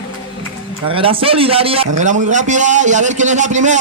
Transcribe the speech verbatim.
Carrera solidaria, carrera muy rápida y a ver quién es la primera.